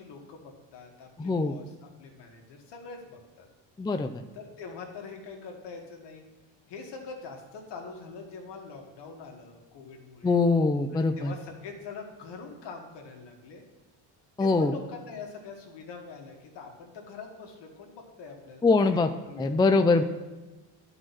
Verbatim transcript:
लोकं बघतात, आपले हो. बॉस, आपले मॅनेजर सगळेच बघतात. बरोबर. तर तेव्हा तर हे काही करता यायचं नाही. हे सगळं जास्त चालू झालं जेव्हा लॉकडाऊन आलं कोव्हिडमुळे हो, आणि तेव्हा बरोबर. सगळेच जण घरून काम करायला लागले. तेव्हा हो. लोकांना या सगळ्या सुविधा मिळाल्या, की तर आपण तर घरात बसलोय, कोण बघतंय आपल्याला, तर कोण आपण हे बघतंय? करूया. बरोबर.